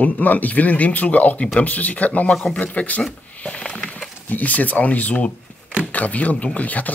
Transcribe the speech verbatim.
unten an. Ich will in dem Zuge auch die Bremsflüssigkeit nochmal komplett wechseln. Die ist jetzt auch nicht so gravierend dunkel. Ich hatte